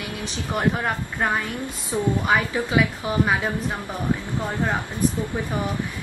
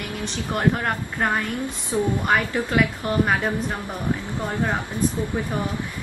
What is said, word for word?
and she called her up crying. So I took like her madam's number and called her up and spoke with her.